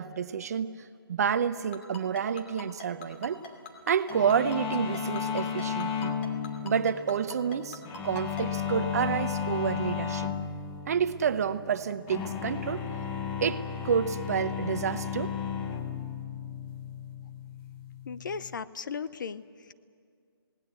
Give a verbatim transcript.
of decision, balancing a morality and survival, and coordinating resource efficiently. But that also means conflicts could arise over leadership. And if the wrong person takes control, it could spell disaster. Yes, absolutely.